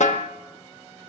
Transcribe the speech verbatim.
(no speech)